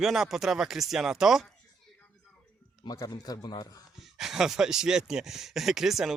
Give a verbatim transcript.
Ulubiona potrawa Krystiana to? Makaron carbonara. Świetnie. Krystian